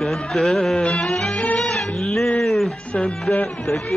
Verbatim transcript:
كذاب ليه صدقتك